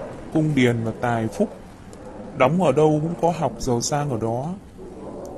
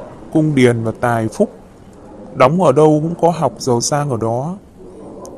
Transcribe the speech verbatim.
cung điền và tài phúc, đóng ở đâu cũng có học giàu sang ở đó.